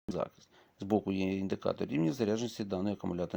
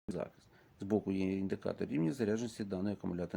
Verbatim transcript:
захист. Збоку є індикатор рівня зарядженості даної акумулятора.